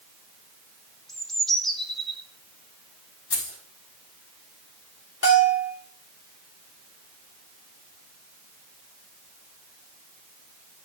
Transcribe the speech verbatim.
(no speech)